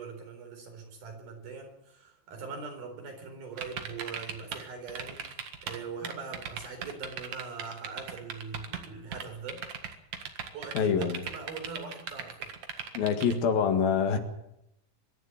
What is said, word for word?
لكن انا لسه مش مستعد ماديا. اتمنى ان ربنا يكرمني قريب ويبقى في حاجه يعني، آه، وهبقى هبقى سعيد جدا ان انا حققت ال- الهدف ده، واكيد ايوه، ده هتبقى اول واحد تعرف. اكيد طبعا.